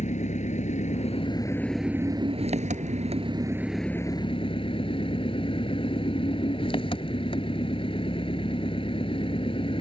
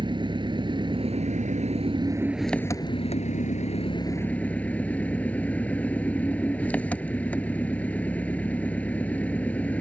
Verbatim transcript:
(no speech)